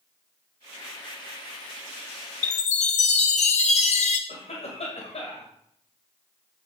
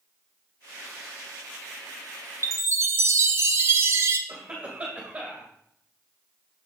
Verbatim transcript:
(no speech)